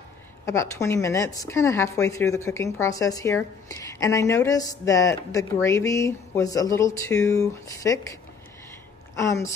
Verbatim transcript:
about twenty minutes, kind of halfway through the cooking process here. And I noticed that the gravy was a little too thick. Um,